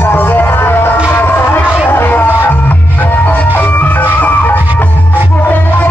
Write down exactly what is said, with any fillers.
(no speech)